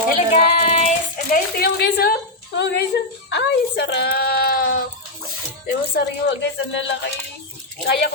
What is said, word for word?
Hello guys! Guys, tingnan mo guys oh! Oh guys oh! Ay, sarap! Tingnan mo sariwa guys, ang lalaki. Kaya